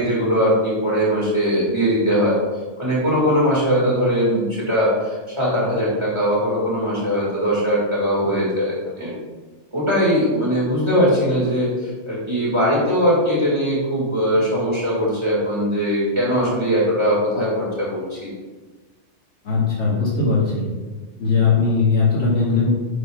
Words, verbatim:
যেগুলো আরকি পরে মাসে দিয়ে দিতে হয়। মানে কোনো, কোনো মাসে হয়তো ধরেন সেটা সাত আট হাজার টাকা বা কোনো, কোনো মাসে হয়তো দশ হাজার টাকাও হয়ে যায়। মানে ওটাই মানে বুঝতে পারছি না যে আরকি বাড়িতেও আরকি এটা নিয়ে খুব আ সমস্যা করছে এখন যে কেন আসলে এত টাকা কোথায় খরচা করছি? আচ্ছা, বুঝতে পারছি যে আপনি এত টাকা ইনকাম